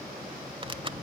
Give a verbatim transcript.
(no speech)